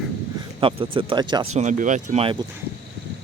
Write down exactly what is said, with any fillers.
Тобто це той час, що на бюветі має бути